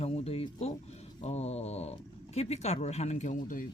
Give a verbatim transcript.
경우도 있고 어 계피가루를 하는 경우도 있고